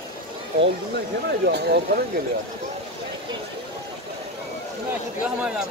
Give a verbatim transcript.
Olduğundan kenar ediyor, ortadan geliyor.